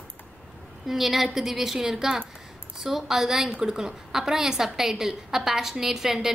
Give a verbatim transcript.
இங்கே என்ன இருக்குது, திவ்யஸ்ரீன்னு இருக்கா. ஸோ அதுதான் இங்கே கொடுக்கணும். அப்புறம் என் சப்டைட்டில், அ பேஷனேட் ஃப்ரெண்ட்